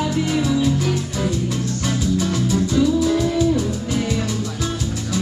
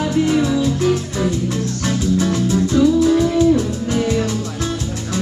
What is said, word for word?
Sabe o que fez?